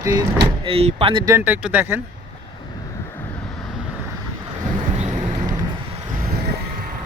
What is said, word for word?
এই পানির ড্রেনটা একটু দেখেন।